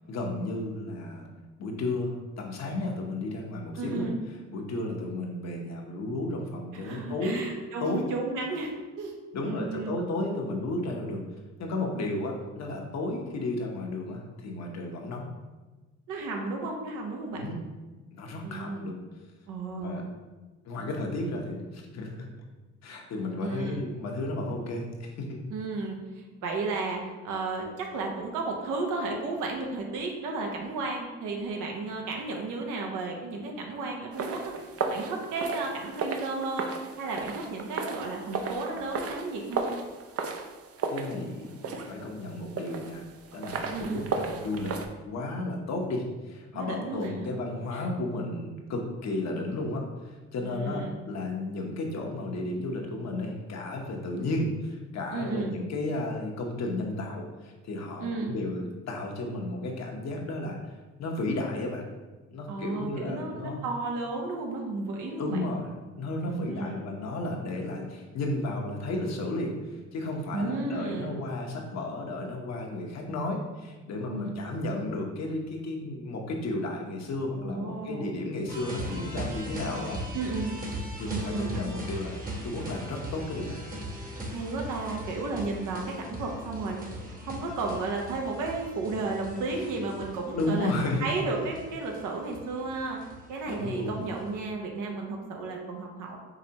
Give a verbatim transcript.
Gần như là buổi trưa, tầm sáng nha tụi mình đi ra ngoài một xíu Ừm, thôi, ừm. buổi trưa là tụi mình về nhà và lú lú trong phòng cho đến tối tối. Trốn trốn nắng. Đúng rồi, tới tối tối tụi mình mới bước ra ngoài đường. Nhưng có một điều á, đó là tối khi đi ra ngoài đường á, thì ngoài trời vẫn nóng. Nó hầm, đúng hông? Nó hầm, đúng hông bạn? Ừm, nó rất hầm Ừm, luôn. Mà ồ. ngoài cái thời tiết ra thì thì mình mọi thứ Ừm. mọi thứ nó vẫn ô kê. Ừm, vậy là, ờ, chắc là cũng có một thứ có thể cứu vãn được thời tiết đó là cảnh quan, thì thì bạn, ờ, cảm nhận như thế nào về cái những cái cảnh quan ở Trung Quốc á? Bạn thích cái, ơ, cảnh hoang sơ hơn hay là bạn thích những cái, gọi là, thành phố nó lớn náo nhiệt hơn? Cái này phải công nhận một điều nha, đó là ở Trung Ừm. Quốc họ du lịch quá là tốt đi, họ Quá đỉnh bảo luôn tồn hả? cái văn hóa của mình cực kỳ là đỉnh luôn á. Cho nên á Ừm. là những cái chỗ mà địa điểm du lịch của mình ấy, cả về tự nhiên, cả Ừm, về ừm. những cái, a, công trình nhân tạo thì họ cũng Ừm. đều tạo cho mình một cái cảm giác đó là nó vĩ đại á bạn. Nó, Ờ, kiểu như kiểu, là, nó nó nó to lớn, đúng hông? Nó hùng vĩ, đúng hông Đúng bạn? rồi, nó nó vĩ đại Ừm. và nó là để là nhìn vào là thấy lịch sử liền, chứ không phải là đợi nó Ừm. qua sách vở, đợi nó qua người khác nói để mà mình Ừm. cảm nhận được cái cái cái một cái triều đại ngày xưa hoặc là một cái địa Ồ! điểm ngày xưa nó diễn ra như thế nào đâu. Ừm, ừm. Thì mình phải công Ừm. nhận một điều là Trung Quốc làm rất tốt cái điều này. Hay quá ta! Kiểu là, nhìn vào cái cảnh vật xong rồi hông có cần, gọi là, thêm một cái phụ đề lồng tiếng gì mà mình cũng, gọi Đúng là, rồi. thấy được cái cái lịch sử ngày xưa ha. Cái này Đúng thì công luôn. nhận nha, Việt Nam mình thật sự là cần học hỏi.